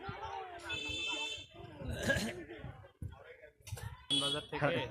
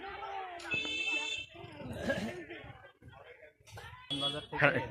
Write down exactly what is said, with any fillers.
বাজার থেকে